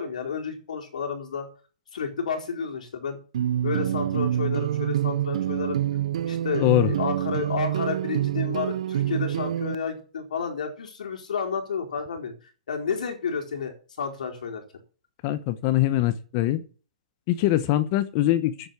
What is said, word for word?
Yani önceki konuşmalarımızda sürekli bahsediyordun işte ben böyle satranç oynarım, şöyle satranç oynarım. İşte Doğru. Ankara Ankara birinciliğim var, Türkiye'de şampiyonaya gittim falan. Ya bir sürü bir sürü anlatıyordun kankam benim. Ya ne zevk veriyor seni satranç oynarken? Kankam sana hemen açıklayayım. Bir kere satranç özellikle küçük